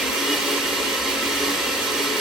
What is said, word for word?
(no speech)